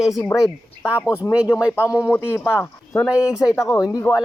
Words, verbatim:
si Bread. Tapos medyo may pamumuti pa. So nai-excite ako, hindi ko alam